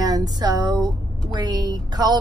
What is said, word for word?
And so we called